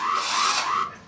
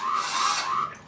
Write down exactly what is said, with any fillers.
(no speech)